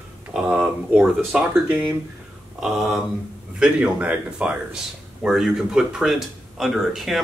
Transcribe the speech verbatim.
um, or the soccer game. Um, video magnifiers, where you can put print under a camera